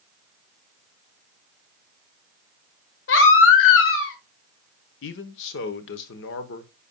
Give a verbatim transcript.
Even so does the Narber